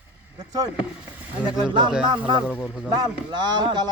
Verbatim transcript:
দেখছেন লাল লাল লাল লাল লাল কালার